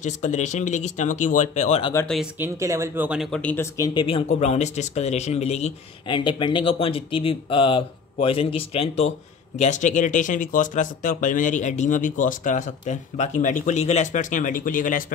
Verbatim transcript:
Discolouration मिलेगी stomach की wall पे, और अगर तो ये स्किन के लेवल पे होगा निकोटीन तो स्किन पे भी हमको ब्राउनिश डिस्कलरेशन मिलेगी। एंड डिपेंडिंग अपॉन जितनी भी पॉइजन की स्ट्रेंथ तो गैस्ट्रिक इरिटेशन भी कॉज करा सकता है और पल्मोनरी एडीमा भी कॉज करा सकता है। बाकी मेडिको लीगल एस्पेक्ट्स क्या है, मेडिको लीगल एस्पेक्ट